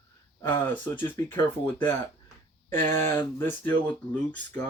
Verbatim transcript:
Uh, so just be careful with that. And let's deal with Luke Skywalker.